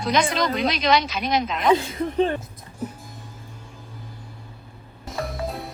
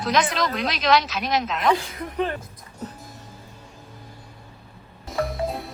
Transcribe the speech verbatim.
도넛으로 물물 교환 가능한가요?